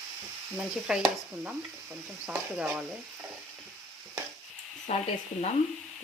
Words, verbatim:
మంచి ఫ్రై చేసుకుందాం. కొంచెం సాఫ్ట్ కావాలి. సాల్ట్ వేసుకుందాం.